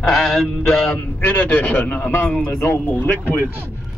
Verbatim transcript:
And um, in addition, among the normal liquids